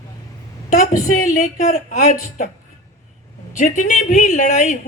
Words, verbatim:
तब से लेकर आज तक जितनी भी लड़ाई